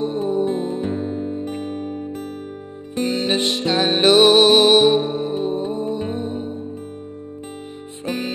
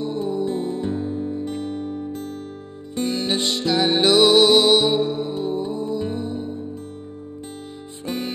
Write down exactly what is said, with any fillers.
from the shallow, from